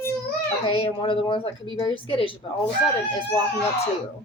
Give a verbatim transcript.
okay, and one of the ones that could be very skittish, but all of a sudden is walking up to you.